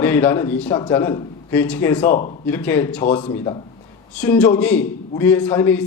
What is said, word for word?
이라는 이 신학자는 그의 책에서 이렇게 적었습니다. 순종이 우리의 삶에